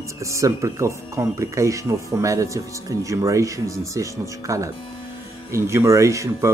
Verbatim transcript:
A simple complication or formality of enumeration is in sessional color. Enumeration